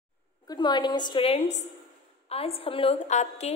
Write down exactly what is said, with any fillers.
Good morning students. आज हम लोग आपके